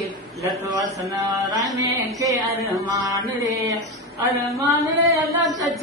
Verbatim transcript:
लखवसन रामे के अरमान रे अरमान रे अल्लाह